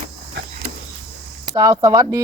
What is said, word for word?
กล่าวสวัสดี